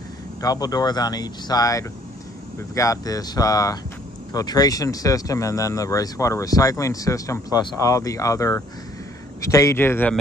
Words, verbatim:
double doors on each side. We've got this uh, filtration system and then the wastewater recycling system, plus all the other stages that